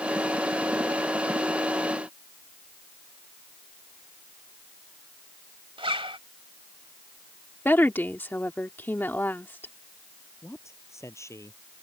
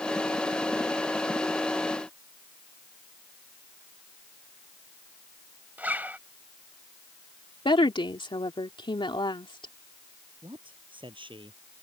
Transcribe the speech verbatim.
Better days, however, came at last. "What?" said she.